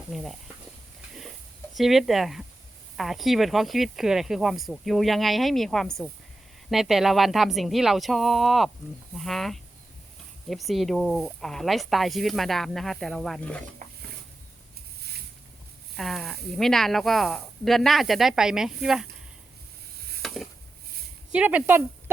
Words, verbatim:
นี่แหละชีวิตอ่ะอ่าคีย์เวิร์ดของชีวิตคืออะไรคือความสุขอยู่ยังไงให้มีความสุขในแต่ละวันทำสิ่งที่เราชอบนะคะเอฟซีดูอ่าไลฟ์สไตล์ชีวิตมาดามนะคะแต่ละวันอ่าอีกไม่นานแล้วก็เดือนหน้าจะได้ไปไหมคิดว่าคิดว่าเป็นต้น